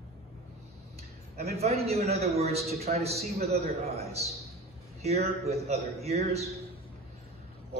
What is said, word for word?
I'm inviting you, in other words, to try to see with other eyes, hear with other ears,